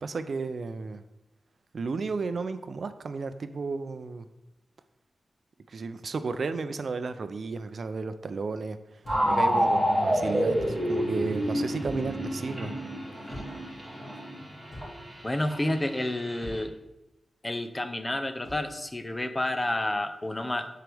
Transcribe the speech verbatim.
Pasa que lo único que no me incomoda es caminar, tipo, que si empiezo a correr me empiezan a doler las rodillas, me empiezan a doler los talones, me caigo como con facilidad, entonces como que no sé si caminar me sirve. Bueno, fíjate, el, el caminar o el trotar sirve para uno ma-